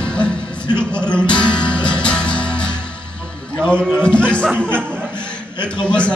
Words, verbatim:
Silva Reunidos. Gaul, être